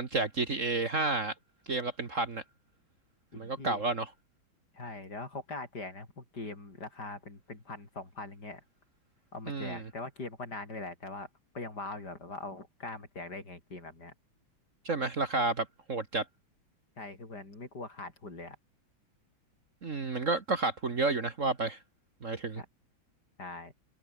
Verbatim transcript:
มันแจก จี ที เอ ห้าเกมละเป็นพันอ่ะมันก็เก่าแล้วเนาะใช่แล้วเขากล้าแจกนะพวกเกมราคาเป็นเป็นพันสองพันอะไรเงี้ยเอามาแจกแต่ว่าเกมมันก็นานด้วยแหละแต่ว่าก็ยังว้าวอยู่แบบว่าเอากล้ามาแจกได้ไงเกมแบบเนี้ยใช่ไหมราคาแบบโหดจัดใช่คือเหมือนไม่กลัวขาดทุนเลยอ่ะอืมมันก็ก็ขาดทุนเยอะอยู่นะว่าไปหมายถึงใช่